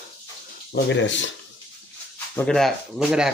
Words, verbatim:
Look at this. Look at that. Look at that